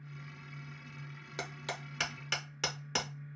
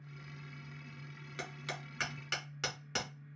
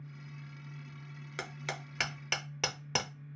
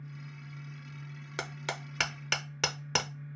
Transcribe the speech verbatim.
(no speech)